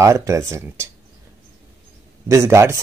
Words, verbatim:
are present. These guards